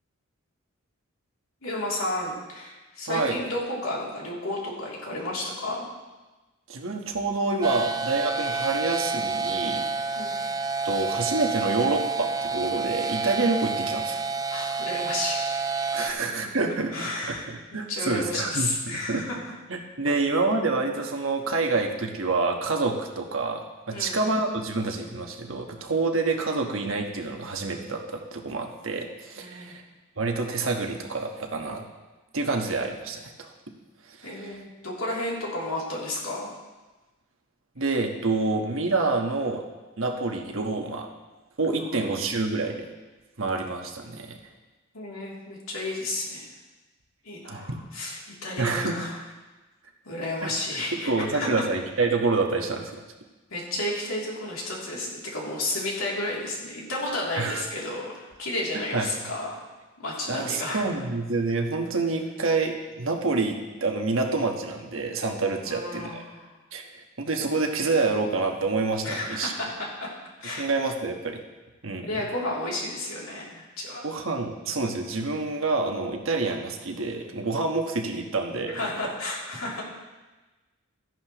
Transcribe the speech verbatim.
ゆうまさん、最近はい。どこかなんか旅行とか行かれましたか？自分ちょうど今、大学の春休みに、うん。と、初めてのヨーロッパってところで、イタリア旅行行ってきたんですよ。羨ましい。めっちゃ羨そうですか。ましいです。で、今まで割とその海外行くときは家族とか、まあうん。近場だと自分たちに行ってましたけど、遠出で家族いないっていうのが初めてだったってとこもあって、うん。割と手探りとかだったかなっていう感じでありましたねと。えー、どこら辺とか回ったんですか？で、えっと、ミラノ、ナポリ、ローマをいってんご周ぐらいで回りましたね。えー、めっちゃいいですね。いいな。イタリアか。羨ましい。結構、さくらさん行きたいところだったりしたんですか？めっちゃ行きたいところの一つですね。てかもう住みたいぐらいですね。行ったことはないんですけど、綺麗じゃないではい。すか。街あ、並みが。そうなんですよね。本当に一回、ナポリってあの港町なんで、サンタルッチアっていうのが。本当にそこでピザ屋やろうかなって思いましたもん、一瞬。考えますね、やっぱり。うん。で、ご飯美味しいですよね。うちは。ご飯、そうなんですよ。自分があのイタリアンが好きで、ご飯目的で行ったんで、